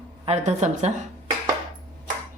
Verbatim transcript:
अर्धा चमचा